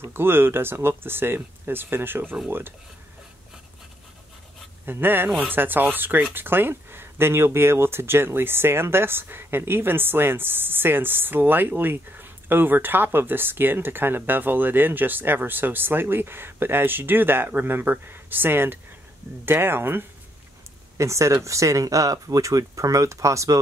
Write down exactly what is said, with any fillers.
glue doesn't look the same as finish over wood. And then, once that's all scraped clean, then you'll be able to gently sand this, and even sand, sand slightly over top of the skin to kind of bevel it in just ever so slightly. But as you do that, remember, sand down instead of sanding up, which would promote the possibility